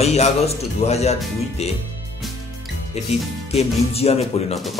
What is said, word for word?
ছয়ই আগস্ট দু হাজার দুইতে এটি মিউজিয়ামে পরিণত